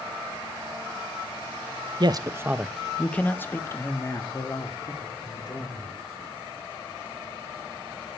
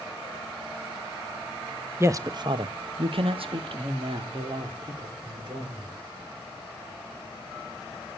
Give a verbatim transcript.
Yes, but Father, you cannot speak to him now. There are people in the drawing room.